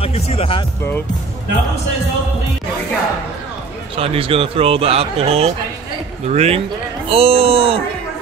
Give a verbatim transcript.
I can see the hat though. Double says hopefully. Here we go. Shiny's gonna throw the alcohol, the ring. Oh!